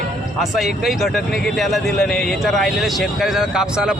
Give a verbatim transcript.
असा एकही घटक नाही की त्याला दिलं नाही. याच्या राहिलेल्या शेतकऱ्याच्या कापसाला